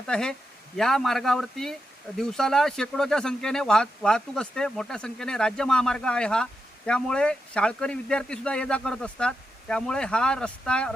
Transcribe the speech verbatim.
आहे या मार्गावरती दिवसाला शेकडोच्या संख्येने वाह वाहतूक असते, मोठ्या संख्येने राज्य महामार्ग आहे हा, त्यामुळे शाळकरी विद्यार्थी सुद्धा ये जा करत असतात, त्यामुळे हा रस्ता